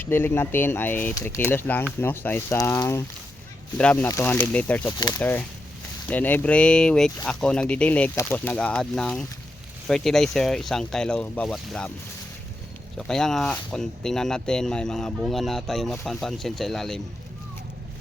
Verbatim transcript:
Dilig natin ay three kilos lang, no, sa isang drum na two hundred liters of water. Then every week ako nagdidilig, tapos nag-a-add ng fertilizer isang kilo bawat drum. So kaya nga kung tingnan natin, may mga bunga na tayo mapapansin sa ilalim.